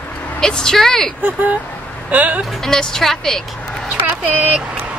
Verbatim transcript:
It's true. And there's traffic. Traffic.